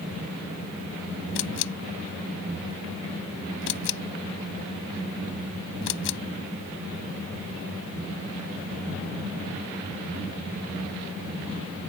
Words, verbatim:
(no speech)